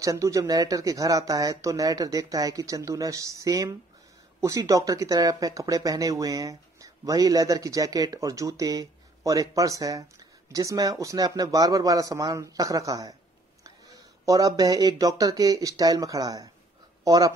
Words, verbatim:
चंदू जब नरेटर के घर आता है तो नरेटर देखता है कि चंदू ने सेम उसी डॉक्टर की तरह कपड़े पहने हुए हैं, वही लेदर की जैकेट और जूते और एक पर्स है जिसमें उसने अपने बार्बर वाला सामान रख रखा है और अब वह एक डॉक्टर के स्टाइल में खड़ा है और